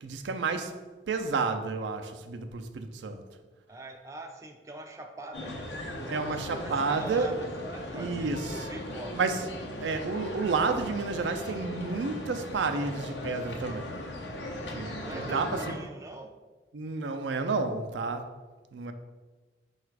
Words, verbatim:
que diz que é mais pesada, eu acho, a subida pelo Espírito Santo. Ah, ah sim, porque é uma chapada. É uma chapada, isso. Mas é, o, o lado de Minas Gerais tem muitas paredes de pedra também. Dá pra assim, não? Não é não, tá? Não é.